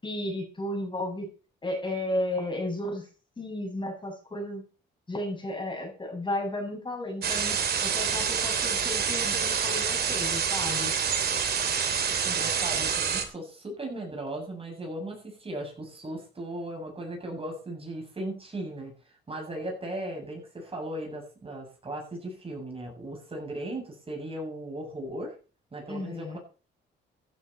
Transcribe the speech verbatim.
espírito, envolve é, é, exorcismo, essas coisas. Gente, é, é, vai, vai muito além. Então, eu sou uma pessoa que tem que sabe? Eu sou super medrosa, mas eu amo assistir. Eu acho que o susto é uma coisa que eu gosto de sentir, né? Mas aí até, bem que você falou aí das, das classes de filme, né? O sangrento seria o horror, né? Pelo menos eu Uhum.